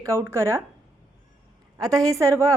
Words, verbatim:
Checkout करा. आता हे सर्व